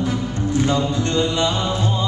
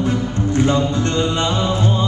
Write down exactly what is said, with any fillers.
lòng tựa lá hoa